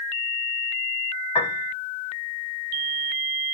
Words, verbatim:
(no speech)